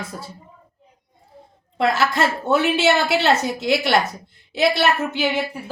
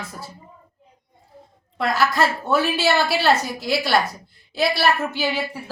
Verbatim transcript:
માણસો છે, પણ આખા ઓલ ઇન્ડિયામાં કેટલા છે કે એક લાખ છે. એક લાખ રૂપિયા વ્યક્તિ